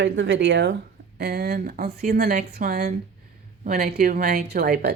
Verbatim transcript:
enjoyed the video, and I'll see you in the next one when I do my July budget.